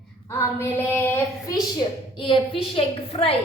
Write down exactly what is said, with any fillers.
ಆಮೇಲೆ fish fish egg fry